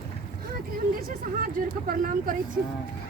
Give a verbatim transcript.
हाथ हम जे छै से हाथ जोड़ के प्रणाम करै छी।